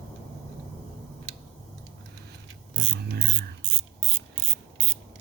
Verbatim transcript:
That on there.